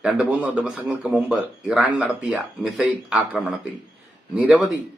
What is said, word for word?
രണ്ടു മൂന്ന് ദിവസങ്ങൾക്ക് മുമ്പ് ഇറാൻ നടത്തിയ മിസൈൽ ആക്രമണത്തിൽ നിരവധി